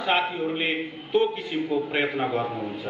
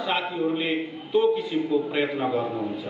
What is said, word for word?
साथीहरूले तोकिसिमको प्रयत्न गर्नुहुन्छ।